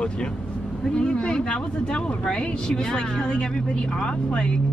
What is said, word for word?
With you? What do you mm-hmm. think? That was a devil, right? She was yeah. like killing everybody off, like.